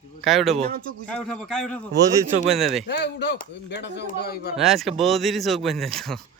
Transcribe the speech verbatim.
काय उठाबो काय उठाबो काय उठाबो বৌদির চোখ বেঁধে দে উঠাও বেটা সব উঠাও এবার না আজকে বৌদিরই চোখ বেঁধে দাও